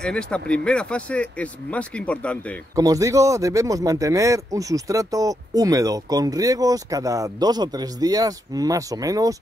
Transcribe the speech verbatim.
en esta primera fase es más que importante. Como os digo, debemos mantener un sustrato húmedo, con riegos cada dos o tres días más o menos,